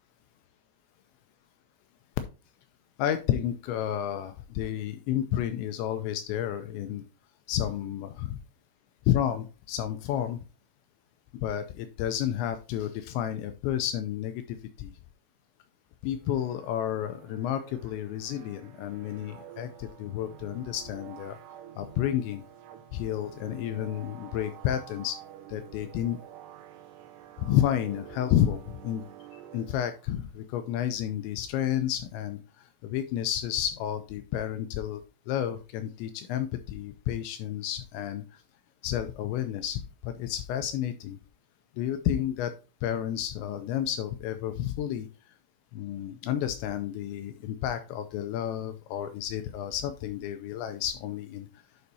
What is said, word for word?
I think uh, the imprint is always there in some from some form, but it doesn't have to define a person negativity. People are remarkably resilient, and many actively work to understand their upbringing, heal, and even break patterns that they didn't find helpful. In, in fact, recognizing the strengths and the weaknesses of the parental love can teach empathy, patience, and self awareness. But it's fascinating. Do you think that parents uh, themselves ever fully mm, understand the impact of their love, or is it uh, something they realize only in